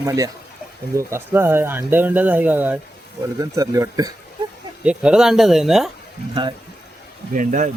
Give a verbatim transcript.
मला कसला आहे अंड्या अंड्याचा आहे का काय वल्गन चालली वाटतं हे खरंच अंड्याच आहे ना नाही भेंडा